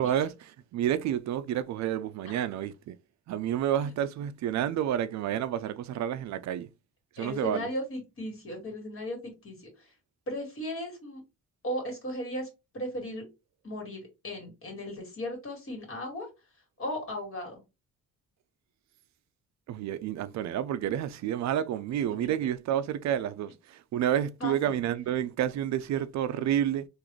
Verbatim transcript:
lo hagas. Mira que yo tengo que ir a coger el bus mañana, ¿oíste? A mí no me vas a estar sugestionando para que me vayan a pasar cosas raras en la calle. Eso no se vale. Escenario ficticio, del escenario ficticio. ¿Prefieres m- o escogerías preferir morir en, en el desierto sin agua o ahogado? Oye, y Antonella, ¿por qué eres así de mala conmigo? Mira que yo he estado cerca de las dos. Una vez estuve Fácil. caminando en casi un desierto horrible